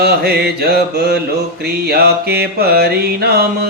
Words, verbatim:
है जब लो क्रिया के परिणाम